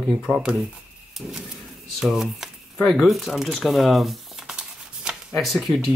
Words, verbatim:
working properly. So very good. I'm just gonna execute the